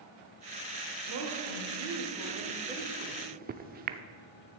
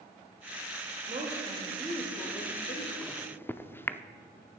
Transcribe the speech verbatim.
Most of the views were in Facebook.